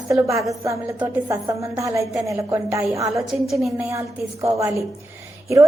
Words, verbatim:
అసలు భాగస్వాములతోటి సత్సంబంధాలు అయితే నెలకొంటాయి. ఆలోచించి నిర్ణయాలు తీసుకోవాలి. ఈరోజు